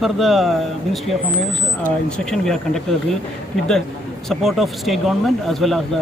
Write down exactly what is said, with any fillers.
For the Ministry of Home Affairs uh, inspection, we have conducted a drill with the support of state government as well as the